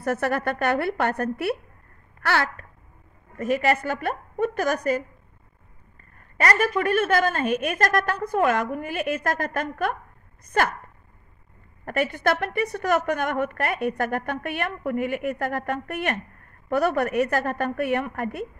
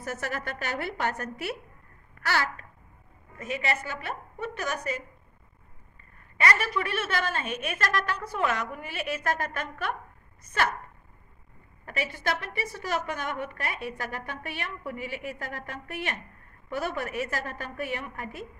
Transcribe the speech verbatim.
पाचाचा घातांक काय होईल, पाच आणि तीन आठ. तर हे काय असेल आपलं उत्तर असेल. त्यानंतर पुढील उदाहरण आहे ए चा घातांक सोळा गुणिले ए चा घातांक सात. आता याच्यात आपण ते सूत्र वापरणार आहोत काय, ए चा घातांक यम गुणिले ए चा घातांक यन बरोबर ए चा घातांक यम अधिक